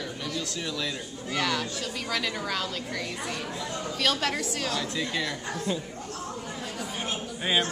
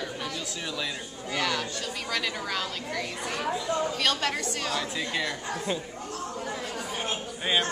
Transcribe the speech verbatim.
Maybe you'll see her later. Yeah, she'll be running around like crazy. Feel better soon. All right, take care. Hey, Amber.